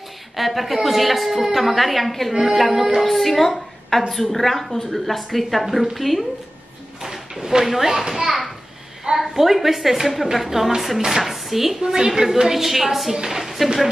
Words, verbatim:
eh, perché così la sfrutta magari anche l'anno prossimo. Azzurra con la scritta Brooklyn. Poi noi poi questa è sempre per Thomas, mi sa, sì, sempre dodici, sì, sempre